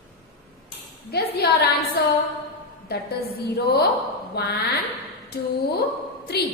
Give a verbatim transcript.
Guess your answer. That is zero, one, two, three.